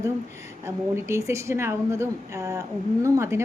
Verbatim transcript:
monetisation ആവുന്നതും ഒന്നും അതിനെ